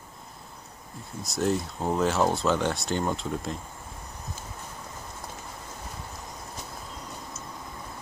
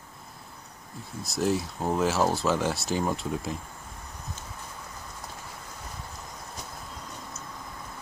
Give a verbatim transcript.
You can see all their holes where their steam rods would have been.